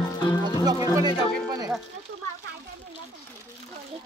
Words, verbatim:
Jauhin pa na, jauhin pa na.